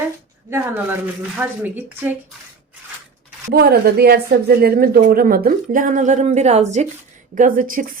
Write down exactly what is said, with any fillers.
Lahanalarımızın hacmi gidecek. Bu arada diğer sebzelerimi doğramadım. Lahanalarım birazcık gazı çıksın